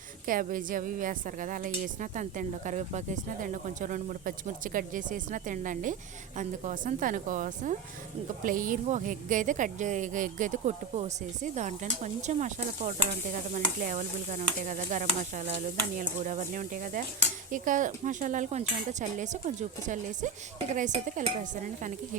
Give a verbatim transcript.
Cabbage అవి వేస్తారు కదా, అలా వేసినా తను తిండు. కరివేపాకు వేసినా తిండు. కొంచెం రెండు మూడు పచ్చిమిర్చి కట్ చేసి వేసినా తిండండి. అందుకోసం తన కోసం ఇంకా ప్లెయిన్గా ఒక ఎగ్ అయితే కట్ చే ఎగ్ అయితే కొట్టి పోసేసి దాంట్లో కొంచెం మసాలా పౌడర్ ఉంటాయి కదా మన ఇంట్లో అవైలబుల్గానే ఉంటాయి కదా, గరం మసాలాలు, ధనియాల పొడి అవన్నీ ఉంటాయి కదా. ఇక మసాలాలు కొంచెం అంతా చల్లేసి కొంచెం ఉప్పు చల్లేసి ఇక రైస్ అయితే కలిపేస్తానండి. తనకి